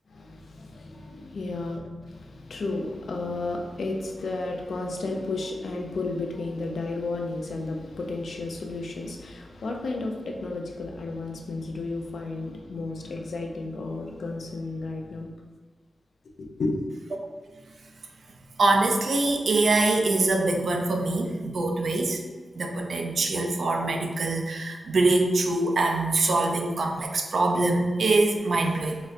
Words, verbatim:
Yeah, true. Uh, it's that constant push and pull between the dire warnings and the potential solutions. What kind of technological advancements do you find most exciting or concerning right now? Honestly, A I is a big one for me, both ways. The potential for medical breakthrough and solving complex problem is mind blowing.